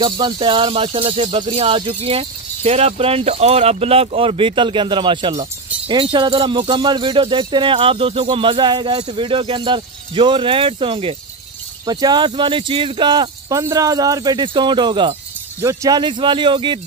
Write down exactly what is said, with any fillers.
गब्बन तैयार माशाल्लाह से बकरियां आ चुकी हैं शेरा प्रिंट और अबलक और बीतल के अंदर माशाल्लाह। इंशाल्लाह ताला मुकम्मल वीडियो देखते रहें, आप दोस्तों को मजा आएगा इस वीडियो के अंदर। जो रेट्स होंगे पचास वाली चीज का पंद्रह हजार रुपये डिस्काउंट होगा, जो चालीस वाली होगी